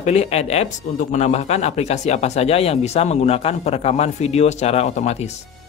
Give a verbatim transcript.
Pilih Add Apps untuk menambahkan aplikasi apa saja yang bisa menggunakan perekaman video secara otomatis.